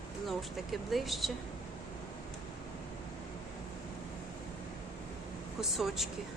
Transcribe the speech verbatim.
Знову ж таки ближче. Кусочки